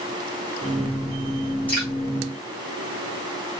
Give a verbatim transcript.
(no speech)